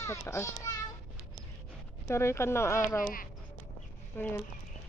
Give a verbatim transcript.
sa taas. Pero ikan ng araw. Ayan.